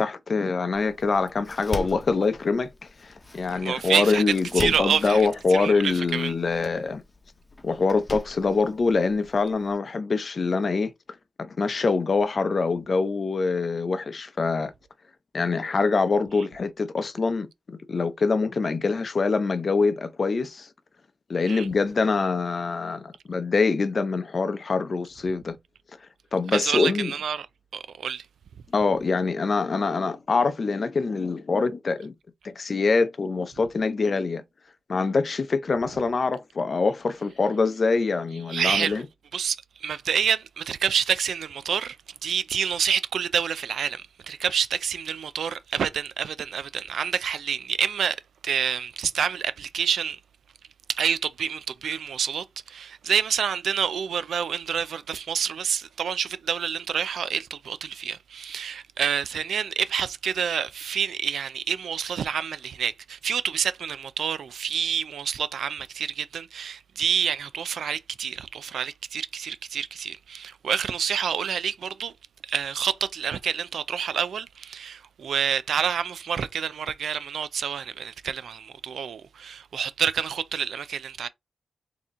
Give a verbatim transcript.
تحت عينيا كده على كام حاجة والله الله يكرمك. يعني هو في حوار في حاجات كتيرة اه الجروبات ده في حاجات كتيرة وحوار مقرفة كمان. ال وحوار الطقس ده برضو، لان فعلا انا ما بحبش اللي انا ايه اتمشى والجو حر او الجو آه، وحش. ف يعني هرجع برضو لحتة اصلا لو كده ممكن اجلها شوية لما الجو يبقى كويس، لان مم. بجد انا بتضايق جدا من حوار الحر والصيف ده. طب عايز بس اقول لك ان قولي. انا اقول لي. اه يعني انا انا انا اعرف اللي هناك ان الحوار الت- التاكسيات والمواصلات هناك دي غالية. ما عندكش فكرة مثلا اعرف اوفر في الحوار ده ازاي يعني، ولا اعمل حلو، ايه؟ بص، مبدئيا ما تركبش تاكسي من المطار. دي دي نصيحة كل دولة في العالم، ما تركبش تاكسي من المطار ابدا ابدا ابدا. عندك حلين: يا اما ت- تستعمل ابلكيشن، اي تطبيق من تطبيق المواصلات، زي مثلا عندنا اوبر بقى وان درايفر ده في مصر، بس طبعا شوف الدولة اللي انت رايحها ايه التطبيقات اللي فيها. آه ثانيا ابحث كده في يعني ايه المواصلات العامة اللي هناك. في اتوبيسات من المطار وفي مواصلات عامة كتير جدا. دي يعني هتوفر عليك كتير، هتوفر عليك كتير كتير كتير كتير. واخر نصيحة هقولها ليك برضو: آه خطط للاماكن اللي انت هتروحها الاول. وتعالى يا عم في مرة كده، المرة الجاية لما نقعد سوا هنبقى نتكلم عن الموضوع و- واحط لك انا خطة للاماكن اللي انت